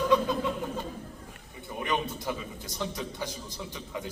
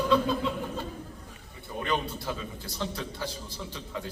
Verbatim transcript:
그렇게 어려운 부탁을 그렇게 선뜻 하시고 선뜻 받으시고